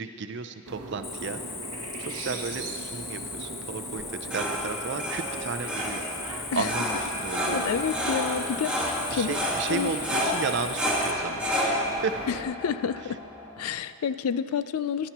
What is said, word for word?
Giriyorsun toplantıya. Çok güzel böyle sunum yapıyorsun. PowerPoint açık arka tarafı var. Küt bir tane vuruyor. Anlamıyorsun ne olduğunu. Evet ya bir de Bir şey, bir şey mi oldu diyorsun, yanağını sürtüyor sana. ya kedi patron olursa